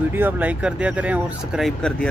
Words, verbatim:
video आप like कर दिया करें और सब्सक्राइब कर दिया